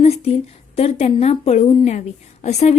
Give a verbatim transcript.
नसतील तर त्यांना पळवून न्यावे असा